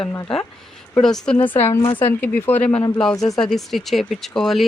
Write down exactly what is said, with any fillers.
అన్నమాట. ఇప్పుడు వస్తున్న శ్రావణ మాసానికి బిఫోరే మనం బ్లౌజెస్ అది స్టిచ్ చేయించుకోవాలి.